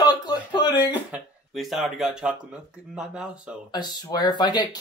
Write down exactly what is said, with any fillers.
chocolate pudding. At least I already got chocolate milk in my mouth, so. I swear if I get